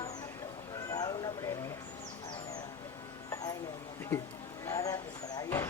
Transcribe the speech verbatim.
రావున్నప్పుడు ఆయన ఆరాధిస్తారు. అయ్యా